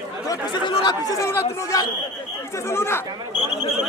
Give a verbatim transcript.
पीछे से लो ना, पीछे से लो ना तुम लोग यार, पीछे से लो ना।